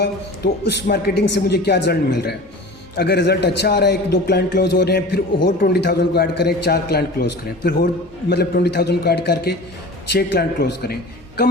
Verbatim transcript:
तो उस मार्केटिंग से मुझे क्या रिजल्ट मिल रहा है। अगर रिजल्ट अच्छा आ रहा है, एक दो क्लाइंट क्लोज हो रहे हैं, फिर और ट्वेंटी थाउजेंड को ऐड करें, चार क्लाइंट क्लोज करें, फिर और मतलब ट्वेंटी थाउजेंड को ऐड करके छः क्लाइंट क्लोज करें।